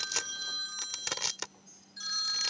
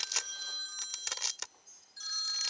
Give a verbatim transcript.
(no speech)